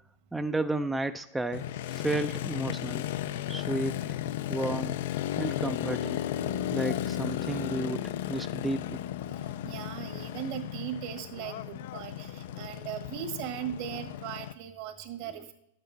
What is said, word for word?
Under the Night Sky felt emotional, sweet, warm, and comforting, like something we would miss deeply. Yeah, even the tea tastes like goodbye. And uh, we sat there quietly watching the